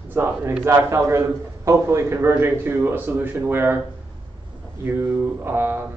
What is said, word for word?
It's not an exact algorithm, hopefully converging to a solution where you um,